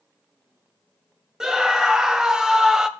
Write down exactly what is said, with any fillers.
(no speech)